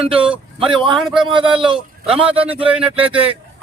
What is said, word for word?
మరి వాహన ప్రమాదాల్లో ప్రమాదానికి గురైనట్లయితే